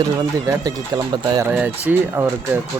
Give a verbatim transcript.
இவர் வந்து வேட்டைக்கு கிளம்ப தயாராகியாச்சு. அவருக்கு